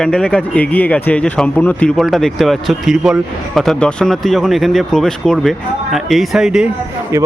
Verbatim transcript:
প্যান্ডেলের কাজ এগিয়ে গেছে। এই যে সম্পূর্ণ তিরপলটা দেখতে পাচ্ছ, তিরপল অর্থাৎ দর্শনার্থী যখন এখান দিয়ে প্রবেশ করবে এই সাইডে এবং